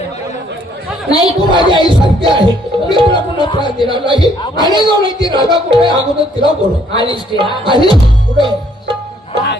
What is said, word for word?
नाही तू माझी आई सारखी आहे, मी तुला पुन्हा त्रास देणार नाही. आणि जाऊन ती राधा कुठे अगोदर तिला बोलव. आलीस ती आली कुठे